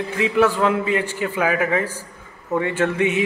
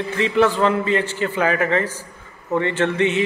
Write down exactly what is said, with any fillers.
three plus one B H के flat है guys, और ये जल्दी ही